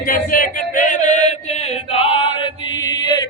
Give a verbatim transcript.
ਕਿਸੇ ਕ ਤੇਰੇ ਦੇਦਾਰ ਦੀ